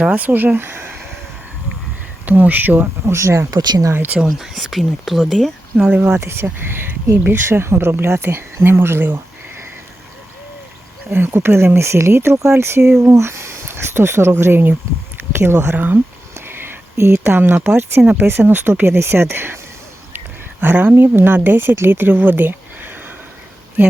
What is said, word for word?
Раз уже, тому що вже починаються он, спінуть плоди, наливатися і більше обробляти неможливо. Купили ми селітру кальцієву, сто сорок гривень кілограм. І там на пачці написано сто п'ятдесят грамів на десять літрів води.